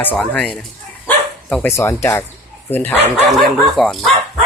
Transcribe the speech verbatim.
สอนให้นะต้องไปสอนจากพื้นฐานการเรียนรู้ก่อนนะครับ